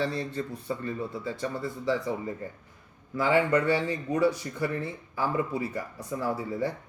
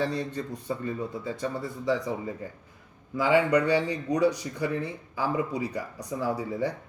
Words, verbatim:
त्यांनी एक जे पुस्तक लिहिलं होतं त्याच्यामध्ये सुद्धा याचा उल्लेख आहे. नारायण बडवे यांनी गुड शिखरिणी आम्रपुरिका असं नाव दिलेलं आहे.